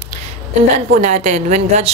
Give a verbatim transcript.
Tandaan po natin, when God